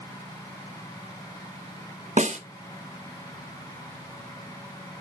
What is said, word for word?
(no speech)